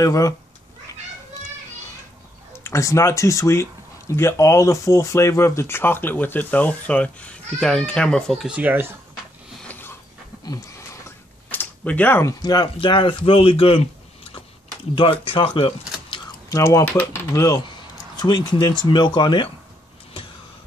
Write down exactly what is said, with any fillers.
flavor. It's not too sweet. You get all the full flavor of the chocolate with it though. Sorry, get that in camera focus, you guys. But yeah, that, that is really good dark chocolate. Now I want to put a little sweetened condensed milk on it.